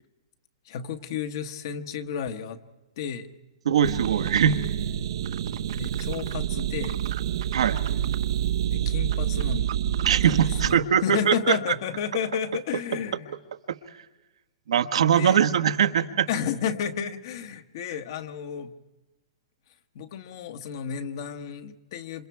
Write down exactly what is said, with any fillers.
ひゃくきゅうじゅっセンチぐらいあって、すごいすごい。で長髪で、はい。で金髪なん金髪なかなかですね。で、あの僕もその面談っていう